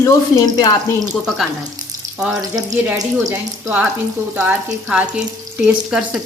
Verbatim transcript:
Low flame पे आपने इनको पकाना है। और जब ये रेडी हो जाएं तो आप इनको उतार के खा के टेस्ट कर सकते हैं।